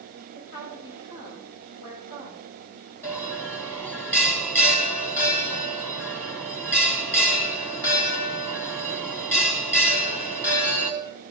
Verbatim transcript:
And how did you come? Where from?